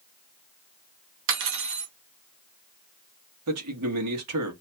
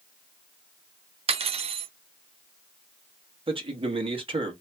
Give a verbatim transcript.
Such ignominious term.